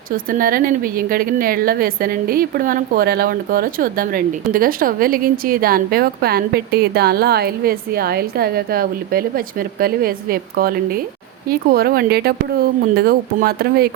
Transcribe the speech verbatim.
చూస్తున్నారా, నేను బియ్యం కడిగిన నీళ్ళలో వేసానండి. ఇప్పుడు మనం కూర ఎలా వండుకోవాలో చూద్దాం రండి. ముందుగా స్టవ్ వెలిగించి దానిపై ఒక ప్యాన్ పెట్టి దానిలో ఆయిల్ వేసి ఆయిల్ కాగాక ఉల్లిపాయలు పచ్చిమిరపకాయలు వేసి వేపుకోవాలండి. ఈ కూర వండేటప్పుడు ముందుగా ఉప్పు మాత్రం వేయకుండా